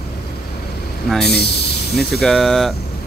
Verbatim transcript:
Nah ini, ini juga